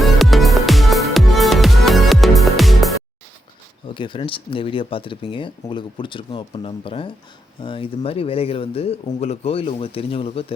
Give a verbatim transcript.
Okay friends, இந்த video பார்த்துருப்பீங்க, உங்களுக்கு பிடிச்சிருக்கும் அப்படின்னு நம்புகிறேன். இது மாதிரி வேலைகள் வந்து உங்களுக்கோ இல்லை உங்களுக்கு தெரிஞ்சவங்களுக்கோ